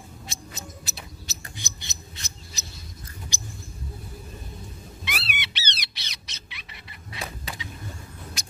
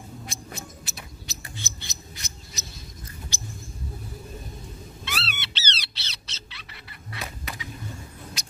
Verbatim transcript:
(no speech)